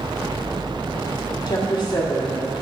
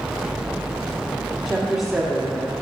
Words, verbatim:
Chapter seven.